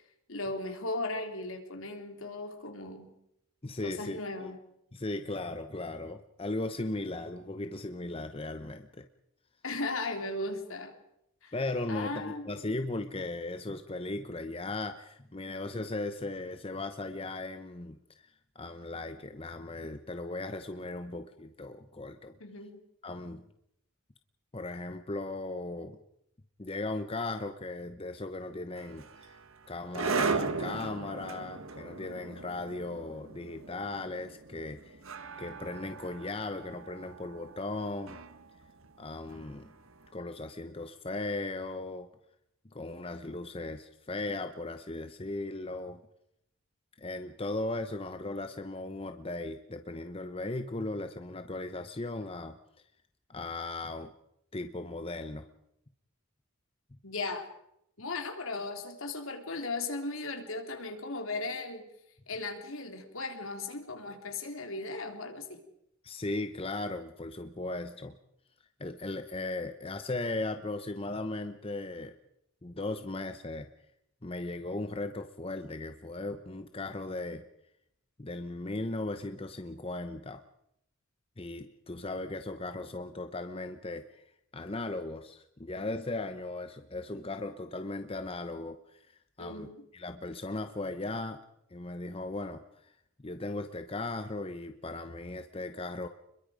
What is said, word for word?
lo mejoran y le ponen todos como Sí, cosas sí, nuevas. sí, claro, claro. Algo similar, un poquito similar realmente. Ay, me gusta. Pero no tanto Ah, así porque eso es película. Ya mi negocio se, se, se basa ya en, um, like, déjame, te lo voy a resumir un poquito corto. ujú, Um, por ejemplo, llega un carro que de esos que no tienen cámara, cámara, que no tienen radio digitales, que, que prenden con llave, que no prenden por botón, am, con los asientos feos, con unas luces feas, por así decirlo. En todo eso nosotros le hacemos un update, dependiendo del vehículo, le hacemos una actualización a, a tipo moderno. ya. Bueno, pero eso está súper cool. Debe ser muy divertido también como ver el, el antes y el después, ¿no? Hacen como especies de videos o algo así. Sí, claro, por supuesto. El- el, eh, hace aproximadamente dos meses me llegó un reto fuerte que fue un carro de, del mil novecientos cincuenta y tú sabes que esos carros son totalmente análogos. Ya de ese año es, es un carro totalmente análogo. Am, y la persona fue allá y me dijo, bueno, yo tengo este carro y para mí este carro